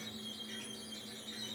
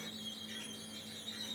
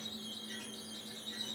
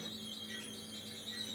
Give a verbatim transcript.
(no speech)